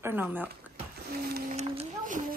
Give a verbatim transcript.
Or no milk? Mm, no milk.